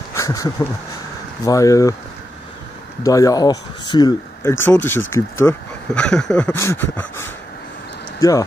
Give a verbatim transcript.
weil da ja auch viel Exotisches gibt. Ne? Ja.